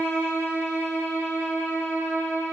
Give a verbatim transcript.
(no speech)